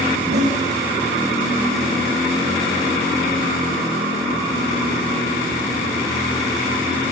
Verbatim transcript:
(no speech)